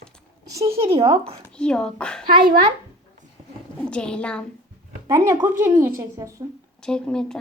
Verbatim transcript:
Şehir yok. Yok. Hayvan. Ceylan. Ben ne kopya niye çekiyorsun? Çekmedi.